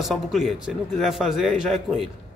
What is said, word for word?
Para o cliente. Se ele não quiser fazer, aí já é com ele.